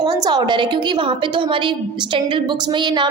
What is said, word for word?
कौन सा ऑर्डर है, क्योंकि वहाँ पे तो हमारी स्टैंडर्ड बुक्स में ये नाम